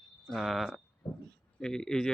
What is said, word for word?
আ এই এই যে